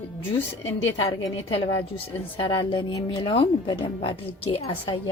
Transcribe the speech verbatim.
ጁስ እንዴት አድርገን የተልባ ጁስ እንሰራለን የሚለውን በደንብ አድርጌ አሳያ